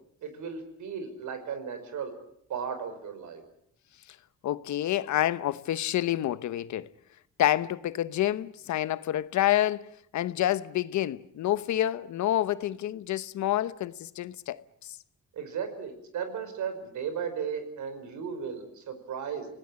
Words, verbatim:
It will feel like a natural part of your life. Okay, I'm officially motivated. Time to pick a gym, sign up for a trial, and just begin. No fear, no overthinking, just small, consistent steps. Exactly. Step by step, day by day, and you will surprise